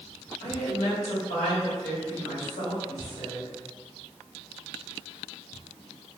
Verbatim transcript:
I had meant to buy the fifty myself, he said.